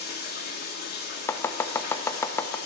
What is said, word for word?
(no speech)